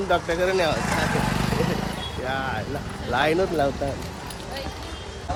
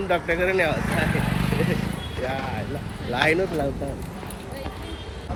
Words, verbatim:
डॉक्टरकडे न्यावं लाईनच लावतात.